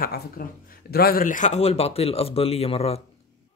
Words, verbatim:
على فكرة درايفر اللحاق هو اللي بعطيه الأفضلية مرات.